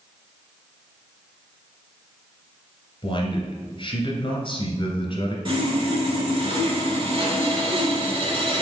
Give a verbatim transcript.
Blinded, she did not see that the jutting